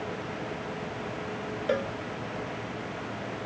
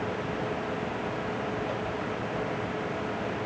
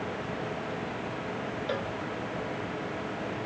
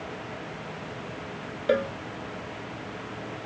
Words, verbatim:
(no speech)